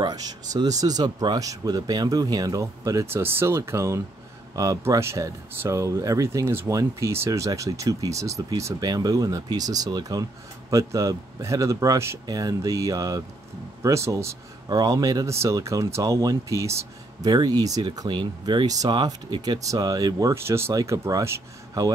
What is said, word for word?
brush. So this is a brush with a bamboo handle, but it's a silicone uh, brush head. So everything is one piece. There's actually two pieces, the piece of bamboo and the piece of silicone. But the head of the brush and the uh, bristles are all made out of silicone. It's all one piece. Very easy to clean, very soft. It gets, uh, it works just like a brush. However,